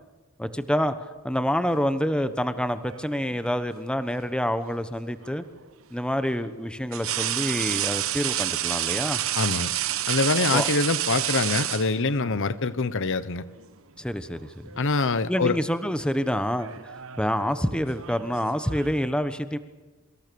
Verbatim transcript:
வச்சுட்டா, அந்த மாணவர் வந்து தனக்கான பிரச்சனை ஏதாவது இருந்தா நேரடியா அவங்கள சந்தித்து, இந்த மாரி விஷயங்கள சொல்லி அத தீர்வு கண்டுக்கலாம் இல்லையா? ஆமாங்க. அந்த வேலைய ஓ! ஆசிரியர் தான் பார்க்குறாங்க. அது இல்லைன்னு நம்ம மறுக்கறக்கும் கிடையாதுங்க. சரி, சரி, சரி. ஆனா இல்ல ஒரு நீங்க சொல்றது சரிதான். இப்ப ஆசிரியர் இருக்காருன்னா, ஆசிரியரே எல்லா விஷயத்தையும்